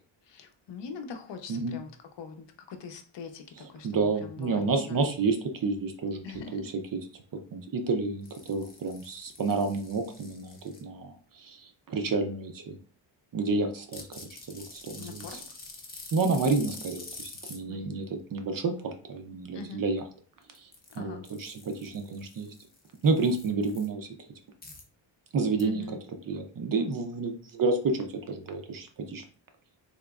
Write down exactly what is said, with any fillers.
Мне иногда хочется Мгм. прям вот какого-нибудь какой-то эстетики такой, чтобы Да, прям не, было у нас у видно. нас есть такие здесь тоже какие-то всякие эти типа какой-нибудь Италии, которых прям с панорамными окнами на этот, на причальные эти, где яхты стоят, короче, забыл, как слово На называется. порт? Ну, она марина скорее, то есть это не не Марина. не этот небольшой порт, а именно для этих, Мгм. для яхт. Ага. Вот, очень симпатично, конечно, есть. Ну и, в принципе, на берегу много всяких этих заведений, Мгм. которые приятные. Да и в в в городской черте тоже бывает очень симпатично.